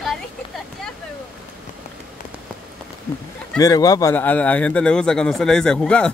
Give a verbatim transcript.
Mire, guapa, a la gente le gusta cuando usted le dice jugado.